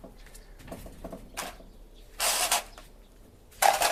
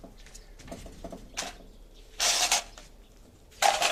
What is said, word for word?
(no speech)